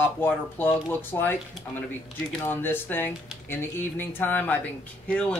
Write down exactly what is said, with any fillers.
top water plug looks like. I'm going to be jigging on this thing in the evening time. I've been killing